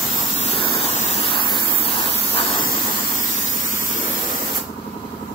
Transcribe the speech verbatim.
(no speech)